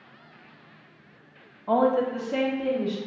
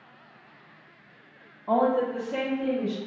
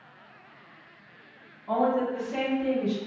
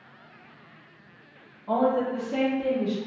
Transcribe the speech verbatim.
Oh, the, the same thing is